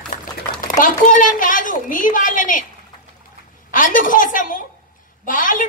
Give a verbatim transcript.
పక్కోలం కాదు, మీ వాళ్ళనే. అందుకోసము వాళ్ళు